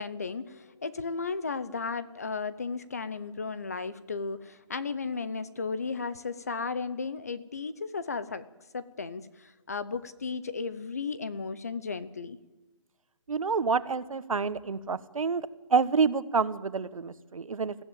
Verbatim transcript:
Ending, it reminds us that uh, things can improve in life too. And even when a story has a sad ending, it teaches us as acceptance. Uh, books teach every emotion gently. You know what else I find interesting? Every book comes with a little mystery, even if it